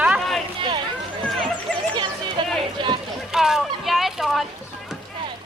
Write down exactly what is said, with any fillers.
Just can't see it under your jacket. Oh, yeah, it's on.